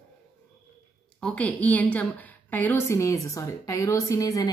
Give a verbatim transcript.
okay, ఈ enzyme టైరోసినేజ్ sorry టైరోసినేజ్ అనే